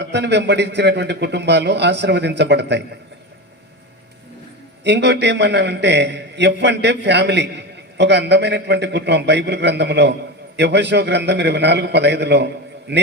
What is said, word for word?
భర్తను వెంబడించినటువంటి కుటుంబాలు ఆశీర్వదించబడతాయి. ఇంకోటి ఏమన్నానంటే ఎఫ్ అంటే ఫ్యామిలీ. ఒక అందమైనటువంటి కుటుంబం. బైబిల్ గ్రంథంలో యెహోషువ గ్రంథం ఇరవై నాలుగు పదహైదులో